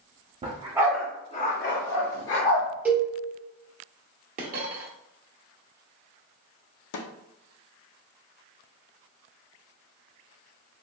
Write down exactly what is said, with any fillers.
(no speech)